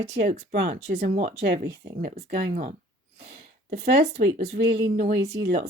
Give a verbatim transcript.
Mighty Oaks branches and watch everything that was going on. The first week was really noisy, lots